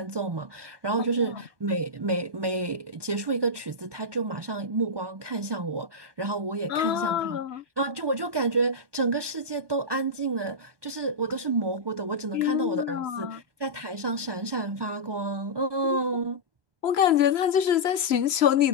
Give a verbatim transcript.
奏嘛，然后就是每每每结束一个曲子，他就马上目光看向我，然后我也看向他，哦，然后就我就感觉整个世界都安静了，就是我都是模糊的，我只能看到我的天儿子呐！在台上闪闪发光。嗯，我感觉他就是在寻求你